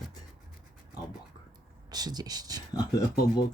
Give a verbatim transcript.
obok. trzydzieści, ale obok